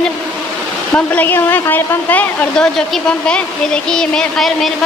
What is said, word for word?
Pump लगे हुए हैं, फायर पंप है और दो जॉकी पंप है। ये देखिए ये मेन फायर मेन पंप